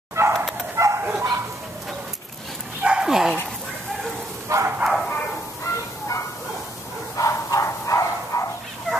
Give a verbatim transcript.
Hey.